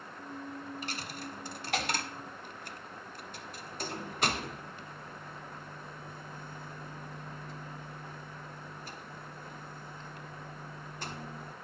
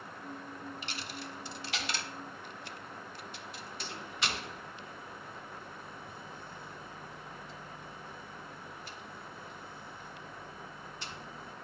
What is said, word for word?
(no speech)